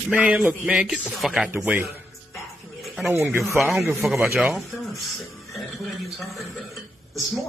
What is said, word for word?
Man, look, man, get the fuck out the way. I don't want to give a fuck. I don't give a fuck about y'all. What are you talking about?